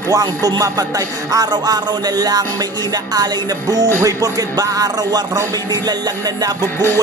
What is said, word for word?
Huwag pumapatay, araw-araw na lang may inaalay na buhay. Porket ba araw-araw may nilalang na nabubuhay.